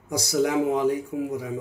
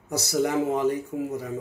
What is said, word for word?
अस्सलामु अलैकुम व रहमतुल्लाह।